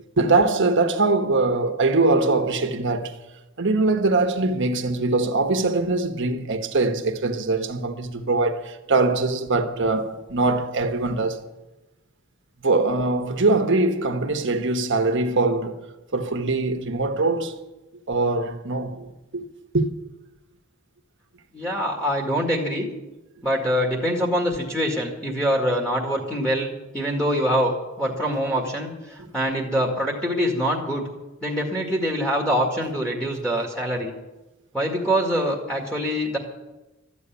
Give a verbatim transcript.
And that's uh, that's how uh, I do also appreciate in that. And you know, like that actually makes sense because office attendance bring extra ex- expenses that some companies do provide travel expenses, but uh, not everyone does. Wo- uh, would you agree if companies reduce salary for for fully remote roles or no? Yeah, I don't agree, but uh, depends upon the situation. If you are uh, not working well, even though you have work from home option, and if the productivity is not good, then definitely they will have the option to reduce the salary. Why? Because uh, actually the